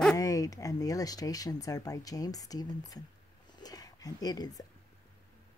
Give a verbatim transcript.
Right, and the illustrations are by James Stevenson. And it is